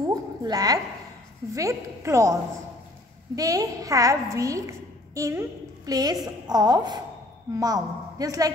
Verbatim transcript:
leg with claws. They have beaks in place of mouth, just like